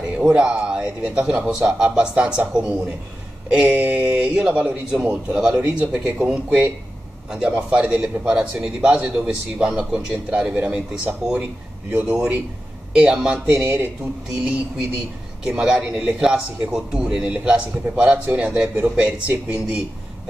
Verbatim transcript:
Ora è diventata una cosa abbastanza comune e io la valorizzo molto, la valorizzo perché comunque andiamo a fare delle preparazioni di base dove si vanno a concentrare veramente i sapori, gli odori e a mantenere tutti i liquidi che magari nelle classiche cotture, nelle classiche preparazioni andrebbero persi, e quindi